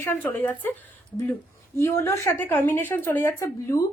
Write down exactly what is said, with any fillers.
চলে যাচ্ছে ব্লু, ইয়েলোর সাথে কম্বিনেশন চলে যাচ্ছে ব্লু